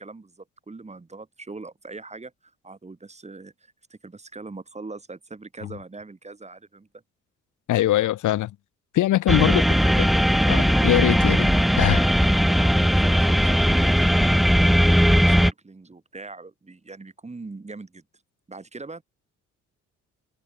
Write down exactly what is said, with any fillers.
الكلام بالظبط. كل ما اتضغط في شغل او في اي حاجه اقعد اقول بس آه، افتكر بس كده لما تخلص هتسافر كذا وهنعمل كذا، عارف انت. ايوه ايوه فعلا. في اماكن برضو. يا ريت يا ريت. سنوركلينج وبتاع بي يعني بيكون جامد جدا. بعد كده بقى